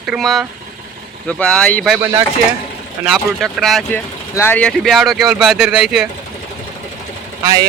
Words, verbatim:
ટ્રેક્ટરમાં જો ભાઈ એ ભાઈ બંધ નાખશે અને આપણું ટ્રેક્ટર આ છે લારી અઠી બેહાડો કેવલ ભાદર થાય છે. હા